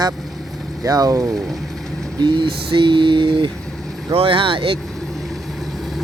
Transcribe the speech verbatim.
ครับเจ้า ดี ซี หนึ่งศูนย์ห้า เอ็กซ์